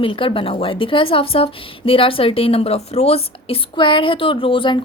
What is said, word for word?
मिलकर बना हुआ है। दिख रहा है साफ साफ। There are certain number of rose, square है तो रोज एंड